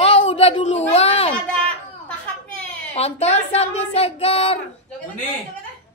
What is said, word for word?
Oh, udah duluan. Ada tahapnya. Pantesan dia segar. Ini.